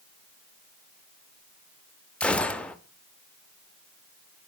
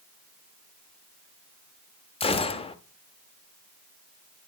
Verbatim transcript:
(no speech)